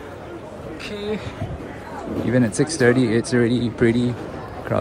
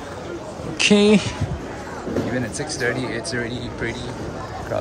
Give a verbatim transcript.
Okay, even at six thirty, it's already pretty